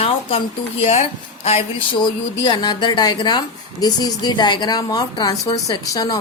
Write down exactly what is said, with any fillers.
Now come to here, I will show you the another diagram. This is the diagram of transverse section of